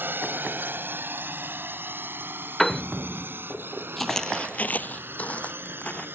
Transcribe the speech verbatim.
(no speech)